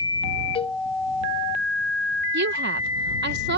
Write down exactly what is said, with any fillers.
You have. I saw